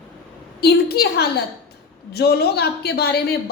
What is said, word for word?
इनकी हालत, जो लोग आपके बारे में